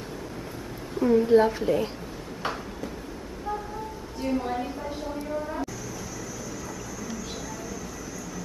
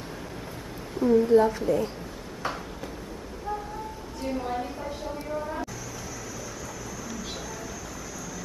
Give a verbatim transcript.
Mm, lovely. Do you mind if I show you around?